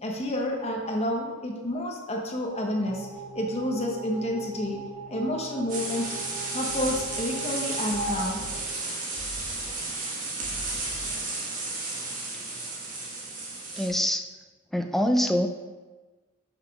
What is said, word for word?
A fear and allow it moves uh, through awareness. It loses intensity. Emotional movement supports recovery and calm. Yes, and also